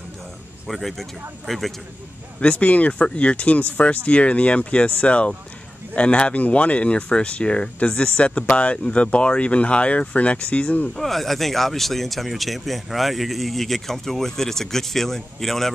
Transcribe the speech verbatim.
And, uh, what a great victory. Great victory. This being your, your team's first year in the M P S L, and having won it in your first year, does this set the bar, the bar even higher for next season? Well, I think obviously anytime you're a champion, right, you, you, you get comfortable with it. It's a good feeling. You don't ever